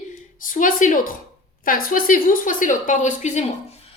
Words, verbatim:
soit c'est l'autre. Enfin, soit c'est vous, soit c'est l'autre. Pardon, excusez-moi.